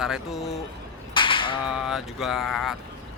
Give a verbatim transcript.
Sementara itu uh, juga